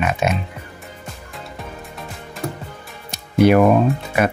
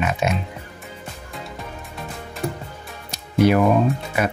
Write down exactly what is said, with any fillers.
natin yung cut